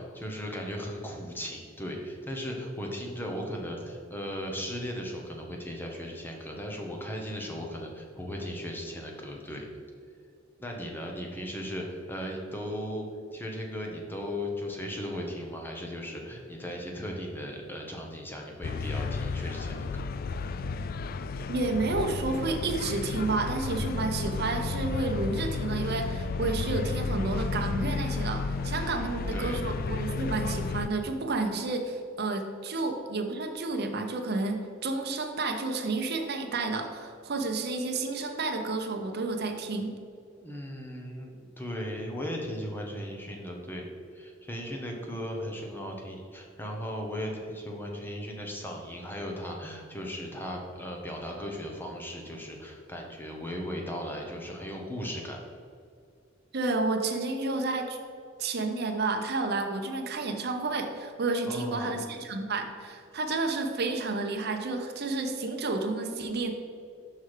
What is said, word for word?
就是感觉很苦情，对。但是我听着，我可能呃失恋的时候可能会听一下薛之谦歌，但是我开心的时候我可能不会听薛之谦的歌，对。那你呢？你平时是呃都薛之谦歌你都就随时都会听吗？还是就是你在一些特定的呃场景下你会比较听薛之谦的歌？也没有说会一直听吧，但是也是蛮喜欢，是会轮着听的，因为我也是有听很多的港乐那些的，香港那边的歌手我也是蛮喜欢的，就不管是呃旧也不算旧一点吧，就可能中生代就陈奕迅那一代的，或者是一些新生代的歌手，我都有在听。嗯，对，我也挺喜欢陈奕迅的，对。陈奕迅的歌还是很好听，然后我也挺喜欢陈奕迅的嗓音，还有他就是他呃表达歌曲的方式，就是感觉娓娓道来，就是很有故事感。对，我曾经就在前年吧，他有来我这边开演唱会，我有去听过他的现哦，场版，他真的是非常的厉害，就这是行走中的 C D